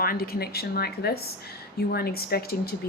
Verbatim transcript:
find a connection like this. You weren't expecting to be